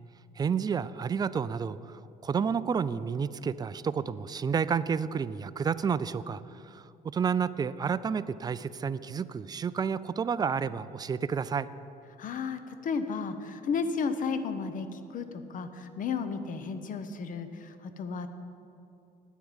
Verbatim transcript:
返事やありがとうなど、子供の頃に身につけた一言も信頼関係づくりに役立つのでしょうか？大人になって改めて大切さに気づく習慣や言葉があれば教えてください。ああ、例えば話を最後まで聞くとか、目を見て返事をする、あとは